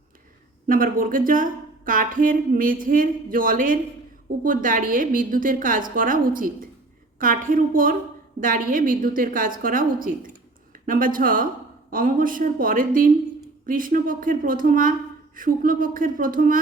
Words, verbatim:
Number বর্গের জ, কাঠের মেঝের জলের উপর দাঁড়িয়ে বিদ্যুতের কাজ করা উচিত। কাঠের উপর দাঁড়িয়ে বিদ্যুতের কাজ করা উচিত। নাম্বার ঝ, অমাবস্যার পরের দিন কৃষ্ণপক্ষের প্রথমা শুক্লপক্ষের প্রথমা